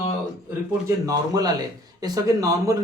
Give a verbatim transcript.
report जे normal आले हे सगळे नॉर्मल